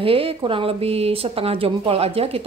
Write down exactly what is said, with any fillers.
Kurang lebih setengah jempol aja kita